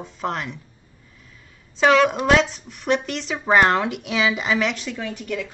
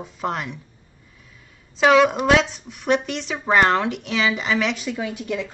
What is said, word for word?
fun. So let's flip these around, and I'm actually going to get a